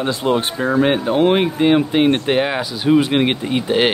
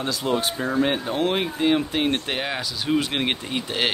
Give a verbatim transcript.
this little experiment. The only damn thing that they asked is who was going to get to eat the egg.